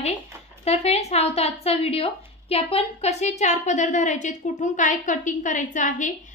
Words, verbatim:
तर फ्रेंड्स हा होता आजचा व्हिडिओ की आपण कसे चार पदर धरायचे, कुठून काय कटिंग करायचं आहे